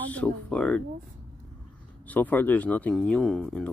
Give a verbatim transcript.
So far, so far there's nothing new in the